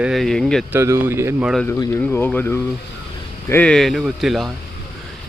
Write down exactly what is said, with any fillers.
ಹೆಂಗೆ ಎತ್ತೋದು, ಏನು ಮಾಡೋದು, ಹೆಂಗೆ ಹೋಗೋದು ಏನು ಗೊತ್ತಿಲ್ಲ.